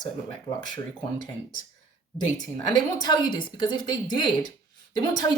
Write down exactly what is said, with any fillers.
to look like luxury content dating. And they won't tell you this, because if they did, they won't tell you